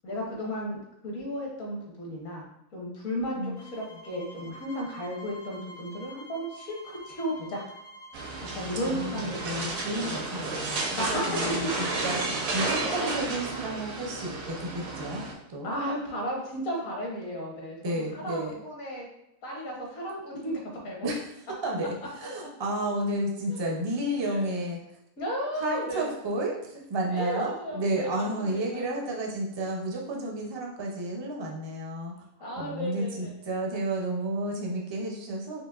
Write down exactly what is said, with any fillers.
내가 그동안 그리워했던 부분이나 좀 음. 불만족스럽게 좀 항상 갈구했던 부분들을 한번 실컷 채워보자. 약간 이런 시간이 정말 좋은 것 같아요. 그러면은 진짜 긍정적인 사랑을 할 수 있게 되겠죠, 또. 아 바람 진짜 바람이에요. 네. 저도 네 네. 사랑꾼의 딸이라서 사랑꾼인가 봐요. 네. 아 오늘 진짜 닐 영의 아 Heart 네. of Gold 네 맞나요? 맞아요. 네. 네 아 이 맞습니다. 얘기를 하다가 진짜 무조건적인 사랑까지 흘러갔네요. 아 어 오늘 네네네. 진짜 대화 너무 재밌게 해 주셔서